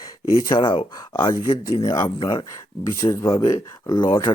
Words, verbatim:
এছাড়াও আজকের দিনে আপনার বিশেষভাবে লটারি